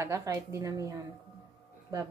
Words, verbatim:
Kahit dinamihan ko.